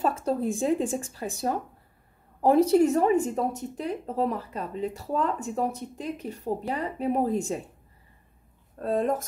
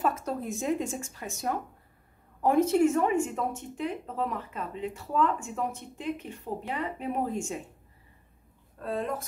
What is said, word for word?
factoriser des expressions en utilisant les identités remarquables, les trois identités qu'il faut bien mémoriser. Euh, lorsque